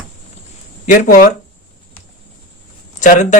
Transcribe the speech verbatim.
এরপর চারের